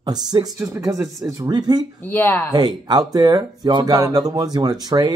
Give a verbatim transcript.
A six just because it's it's repeat? Yeah. Hey, out there, if y'all got another ones you want to trade.